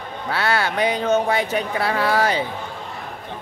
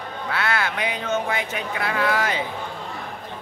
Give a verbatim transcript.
ba mê nhuông quay trên cam hơi